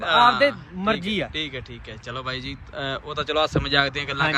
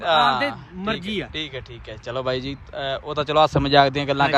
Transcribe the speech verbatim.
ਆਪਦੇ ਮਰਜ਼ੀ ਆ। ਠੀਕ ਹੈ ਠੀਕ ਹੈ, ਚਲੋ ਬਾਈ ਜੀ ਉਹ ਤਾਂ ਚਲੋ ਹਾਸੇ ਮਜ਼ਾਕ ਦੀਆਂ ਗੱਲਾਂ